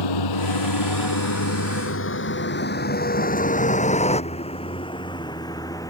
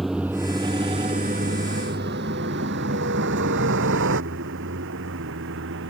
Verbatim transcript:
(no speech)